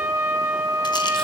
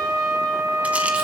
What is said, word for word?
(no speech)